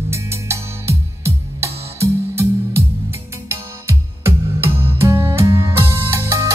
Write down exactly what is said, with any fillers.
(no speech)